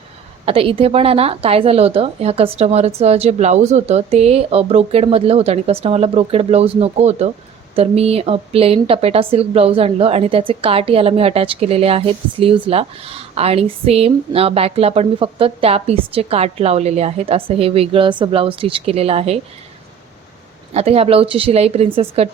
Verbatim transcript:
आता इथे पण आहे ना काय झालं होतं, ह्या कस्टमरचं जे ब्लाऊज होतं ते ब्रोकेडमधलं होतं आणि कस्टमरला ब्रोकेड ब्लाऊज नको होतं, तर मी प्लेन टपेटा सिल्क ब्लाऊज आणलं आणि त्याचे काट याला मी अटॅच केलेले आहेत स्लीव्जला आणि सेम बॅकला पण मी फक्त त्या पीसचे काट लावलेले आहेत. असं हे वेगळं असं ब्लाऊज स्टिच केलेलं आहे. आता ह्या ब्लाऊजची शिलाई प्रिन्सेस कट